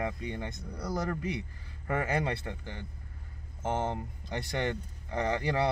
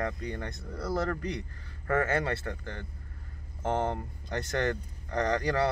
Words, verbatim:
happy, and I said, let her be, her and my stepdad. Um, I said, uh, you know,